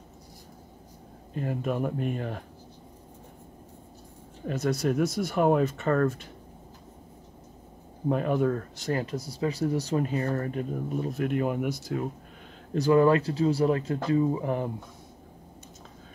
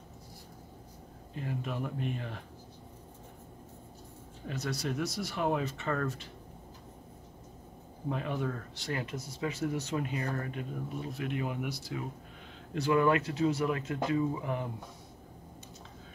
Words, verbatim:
And uh, let me, uh, as I say, this is how I've carved my other Santas, especially this one here. I did a little video on this too. Is what I like to do is I like to do um,